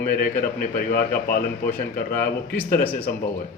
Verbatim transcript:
में रहकर अपने परिवार का पालन पोषण कर रहा है, वो किस तरह से संभव है?